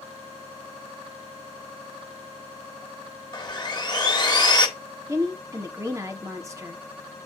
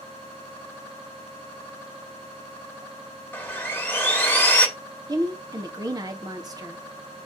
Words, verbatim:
Jimmy and the Green-Eyed Monster.